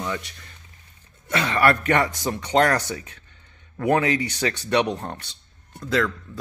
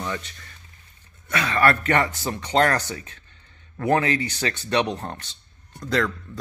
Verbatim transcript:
much. I've got some classic one eighty-six double humps. They're